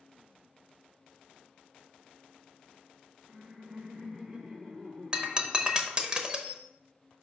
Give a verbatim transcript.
(no speech)